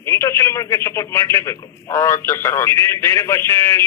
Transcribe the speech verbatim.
ಇಂಥ ಸಿನಿಮಾಗೆ ಸಪೋರ್ಟ್ ಮಾಡ್ಲೇಬೇಕು. ಇದೇ ಬೇರೆ ಭಾಷೆ